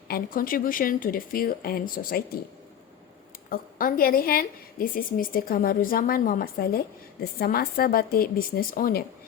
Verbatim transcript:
and contribution to the field and society. On the other hand, this is Mister Kamaruzzaman Muhammad Saleh, the Samasa Batik business owner.